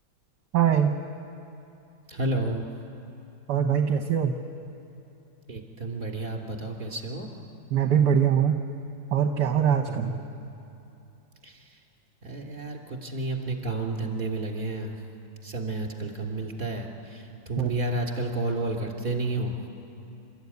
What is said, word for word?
हाय। Hello. और भाई कैसे हो? एकदम बढ़िया, आप बताओ कैसे हो। मैं भी बढ़िया हूँ। और क्या हो रहा है आजकल? अरे यार कुछ नहीं, अपने काम धंधे में लगे हैं। समय आजकल कम मिलता है। तुम भी यार आजकल कॉल वॉल करते नहीं हो।